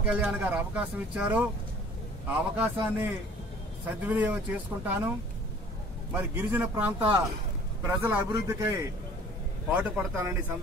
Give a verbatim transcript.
కళ్యాణ్ గారు అవకాశం ఇచ్చారు. ఆ అవకాశాన్ని సద్వినియోగం చేసుకుంటాను. మరి గిరిజన ప్రాంత ప్రజల అభివృద్ధికై పాటుపడతానని